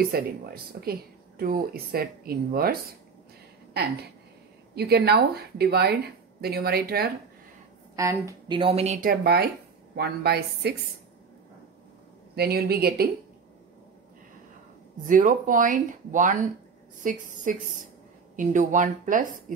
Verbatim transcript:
Z inverse. Okay, two Z inverse. And you can now divide the numerator and denominator by one by six. Then you will be getting zero point one six six into one plus